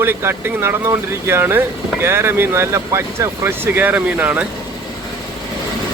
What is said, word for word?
Cutting നടന്നുകൊണ്ടിരിക്കുകയാണ്. കേരമീൻ നല്ല പച്ച ഫ്രഷ് കേരമീനാണ്.